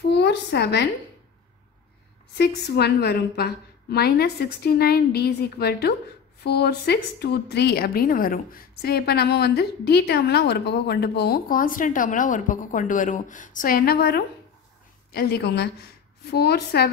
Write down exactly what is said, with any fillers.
four seven six one வரும்பா. minus sixty-nine d is equal to four six two three அப்படின்னு வரும். சரி, இப்போ நம்ம வந்து d டேர்ம்லாம் ஒரு பக்கம் கொண்டு போவோம், கான்ஸ்டன்ட் டேர்ம்லாம் ஒரு பக்கம் கொண்டு வருவோம். ஸோ என்ன வரும் எழுதிக்கோங்க. four seven